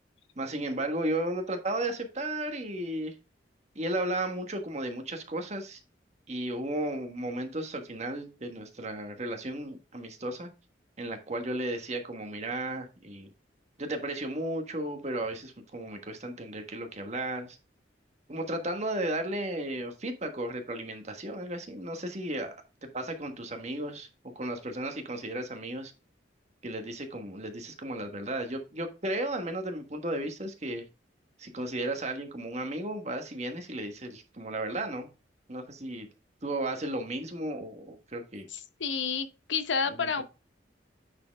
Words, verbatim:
Más sin embargo, yo lo trataba de aceptar y, y él hablaba mucho como de muchas cosas y hubo momentos al final de nuestra relación amistosa en la cual yo le decía como, mira, y yo te aprecio mucho, pero a veces como me cuesta entender qué es lo que hablas, como tratando de darle feedback o retroalimentación, algo así. No sé si ah, te pasa con tus amigos o con las personas que consideras amigos que les dice como, les dices como las verdades. Yo, yo creo, al menos de mi punto de vista, es que si consideras a alguien como un amigo, vas y vienes y le dices como la verdad, ¿no? No sé si tú haces lo mismo o creo que... Sí, quizá para